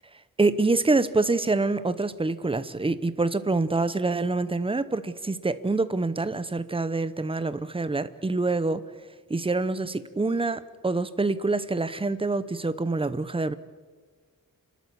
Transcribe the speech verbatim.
Eh, y es que después se hicieron otras películas, y, y por eso preguntaba si la del noventa y nueve, porque existe un documental acerca del tema de la bruja de Blair, y luego hicieron, no sé si una o dos películas que la gente bautizó como la bruja de Blair.